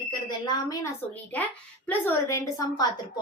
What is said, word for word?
இருக்கிறது எல்லாமே நான் சொல்லிட்டேன். பிளஸ் ஒரு ரெண்டு சம் பார்த்துருப்போம்.